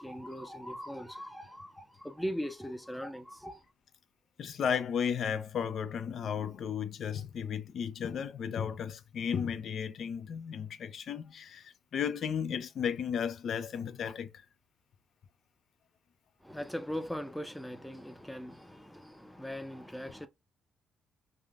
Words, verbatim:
engrossed in their phones, oblivious to the surroundings. It's like we have forgotten how to just be with each other without a screen mediating the interaction. Do you think it's making us less sympathetic? That's a profound question. I think it can when interaction